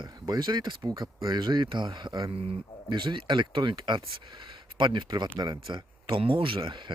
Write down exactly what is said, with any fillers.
Bo jeżeli ta spółka, jeżeli ta, jeżeli Electronic Arts wpadnie w prywatne ręce, to może